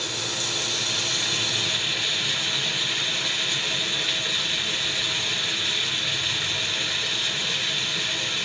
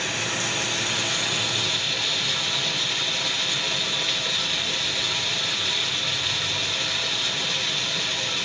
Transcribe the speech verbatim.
(no speech)